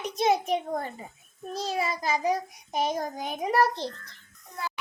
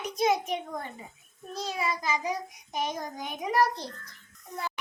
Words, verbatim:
അടിച്ചു വെച്ചേക്കുന്നുണ്ട്. ഇനി ഇതൊക്കെ അത് വേഗം നേരം നോക്കിയിരിക്കും.